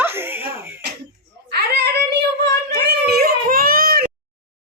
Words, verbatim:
আরে আরে new phone new phone